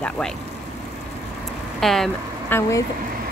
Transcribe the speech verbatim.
that way. Um, and with